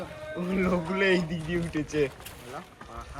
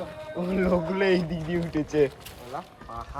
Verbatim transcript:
লোকগুলো এই দিক দিয়ে উঠেছে।